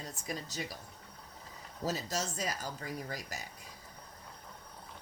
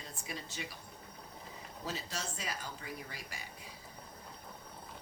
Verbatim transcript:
and it's going to jiggle. When it does that, I'll bring you right back.